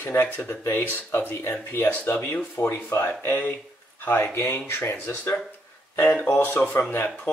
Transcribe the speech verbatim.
connect to the base of the M P S W forty-five A high gain transistor, and also from that point